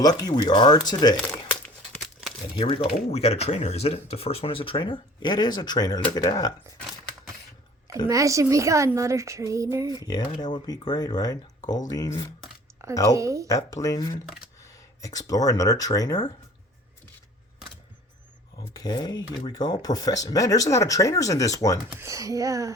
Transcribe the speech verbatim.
Lucky we are today. And here we go. Oh, we got a trainer. Is it? The first one is a trainer? It is a trainer. Look at that. Imagine we got another trainer. Yeah, that would be great, right? Goldeen. Okay. Alp, Eplin. Explore another trainer. Okay, here we go. Professor. Man, there's a lot of trainers in this one. Yeah.